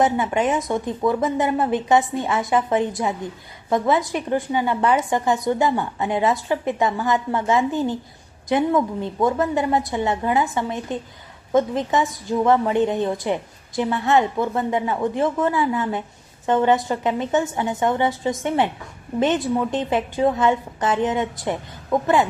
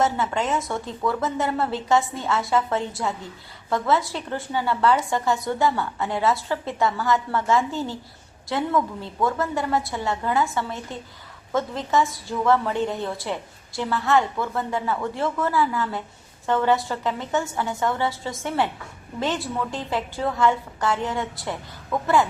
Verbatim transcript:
પરના પ્રયાસોથી પોરબંદરમાં વિકાસની આશા ફરી જાગી. ભગવાન શ્રી કૃષ્ણના બાળ સખા સુદામા અને રાષ્ટ્રપિતા મહાત્મા ગાંધીની જન્મભૂમિ પોરબંદરમાં છેલ્લા ઘણા સમયથી ઉદ્વિકાસ જોવા મળી રહ્યો છે, જેમાં હાલ પોરબંદરના ઉદ્યોગોના નામે સૌરાષ્ટ્ર કેમિકલ્સ અને સૌરાષ્ટ્ર સિમેન્ટ બે જ મોટી ફેક્ટરીઓ હાલ કાર્યરત છે. ઉપરાંત